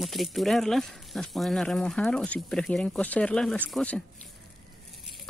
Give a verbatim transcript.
o triturarlas, las ponen a remojar, o si prefieren cocerlas, las cocen.